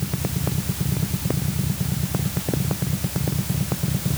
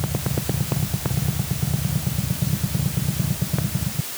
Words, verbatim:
(no speech)